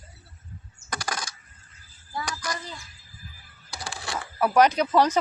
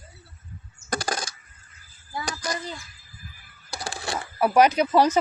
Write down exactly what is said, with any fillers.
जहाँ पर भी अब बैठ के फोन से